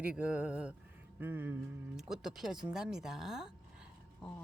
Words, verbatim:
그리고 음, 꽃도 피워준답니다. 어.